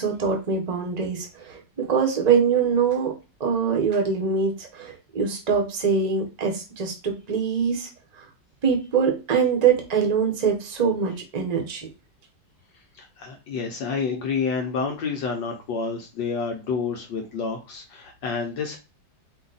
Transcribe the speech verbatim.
taught me boundaries, because when you know uh, your limits, you stop saying as just to please people, and that alone saves so much energy. Uh, Yes, I agree. And boundaries are not walls, they are doors with locks. And this